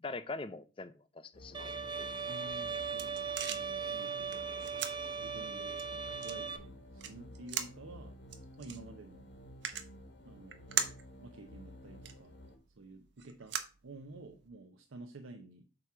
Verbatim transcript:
誰かにも全部渡してしまうっていう。っていうよりかは、まあ、今までの、あの、まあ、経験だったりとか、そういう受けた恩をもう下の世代に